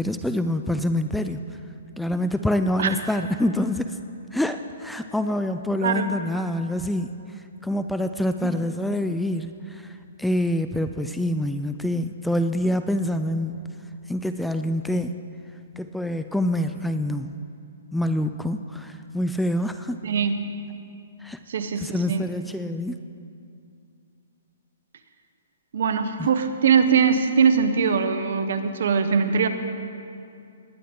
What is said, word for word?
Después yo me voy para el cementerio. Claramente por ahí no van a estar. Entonces, o me voy a un pueblo abandonado, algo así, como para tratar de sobrevivir. Eh, pero pues sí, imagínate todo el día pensando en, en que te, alguien te, te puede comer. Ay, no, maluco, muy feo. Sí, sí, sí. Eso sí, no sí. estaría chévere. Bueno, uf, tiene, tiene, tiene sentido lo que has dicho, lo del cementerio.